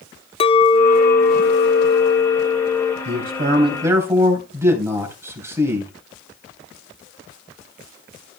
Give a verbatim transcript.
The experiment therefore did not succeed.